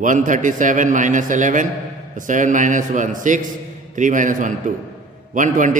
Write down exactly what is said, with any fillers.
one thirty-seven minus eleven, seven minus one, six, three minus one, two. one twenty